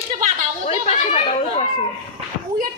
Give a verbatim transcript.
ওই পাশে বাবা ওই পাশে